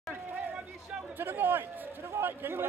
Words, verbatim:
To the right, to the right, King.